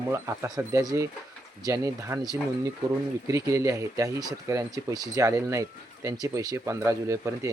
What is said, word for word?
त्यामुळं आता सध्या जे ज्यांनी धानची नोंदणी करून विक्री केलेली आहे त्याही शेतकऱ्यांचे पैसे जे आलेले नाहीत त्यांचे पैसे पंधरा जुलैपर्यंत